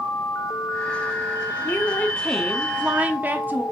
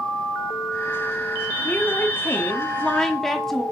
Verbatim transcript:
Here I came, flying back to